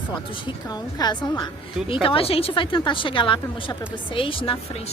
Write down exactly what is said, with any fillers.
Fotos Ricão Casam Lá. Tudo então casal. A gente vai tentar chegar lá para mostrar para vocês na frente